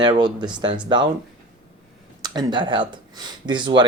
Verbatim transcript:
narrowed the stance down, and that helped. This is what